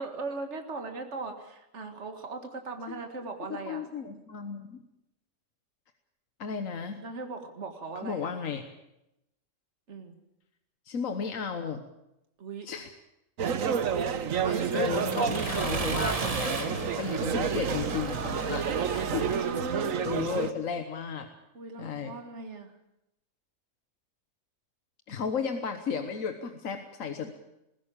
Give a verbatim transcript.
เออ ๆ แล้วไงต่อ แล้วไงต่อ อา เขา เขาเอาตุ๊กตามาใชใ่ ห้แล้วเธอบอกวเ่าอขะืไรอตออะ? ใส่ฟัน อะไรนะ? แล้วเธอบอก บอกเขาวเ่ขาาอะไรอบอกว่าะ? ไง? อืม ฉันบอกไม่เอา อุ๊ย ฉันแรงมาก อุ๊ย แล้ใวชเขาว่า่ ไงอะ? เขาก็ยังปากเสียไม่หยุด ปากแซ่บใส่ฉัน